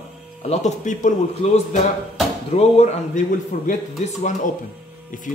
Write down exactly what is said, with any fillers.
A lot of people will close the drawer and they will forget this one open.